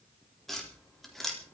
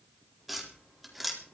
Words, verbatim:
(no speech)